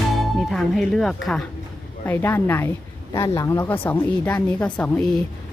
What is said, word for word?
มีทางให้เลือกค่ะไปด้านไหนด้านหลังเราก็ สองอี ด้านนี้ก็ สองอี